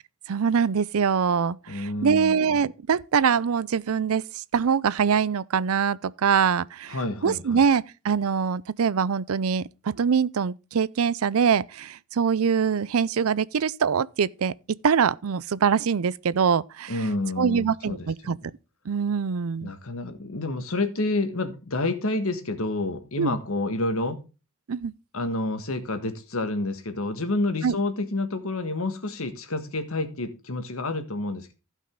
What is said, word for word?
そうなんですよ。うーん。で、だったらもう自分でした方が早いのかなとか、はいもはいはい。しね、あの、例えばほんとにバドミントン経験者で、そういう編集ができる人って言っていたら、もう素晴らしいんですけど、うーそういうん、わけにそうですよね。もいかず。うーん。なかなか、でもそれって、ま、大体ですけど、うん。今こう色々、うん。あの、成果出つつあるんですけど、自分の理はい。想的なところにもう少し近づけたいっていう気持ちがあると思うんです